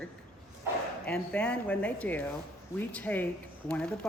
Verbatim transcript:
And then when they do, we take one of the